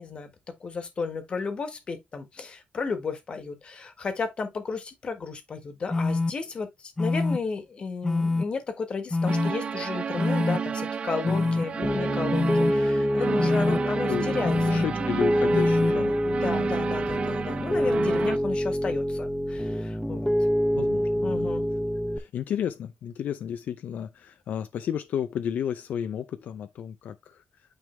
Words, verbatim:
Не знаю, под такую застольную про любовь спеть там, про любовь поют. Хотят там погрустить, про грусть поют, да. А здесь вот, наверное, и нет такой традиции, потому что есть уже интернет, да, там всякие колонки, умные колонки. Ну, уже оно оно теряется. Слушатели переходящие, да. Да, да, да, да, да, да. Ну, наверно, в деревнях он еще остается. Вот. Возможно. Мгм. Интересно, интересно, действительно. А, спасибо, что поделилась своим опытом о том, как